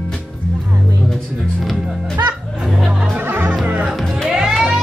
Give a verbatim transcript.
Oh, that's an excellent.